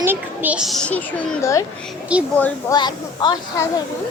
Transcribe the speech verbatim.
অনেক বেশি সুন্দর, কি বলবো, একদম অসাধারণ।